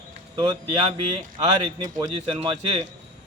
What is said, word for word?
તો ત્યાં બી આ રીતની પોઝિશનમાં છે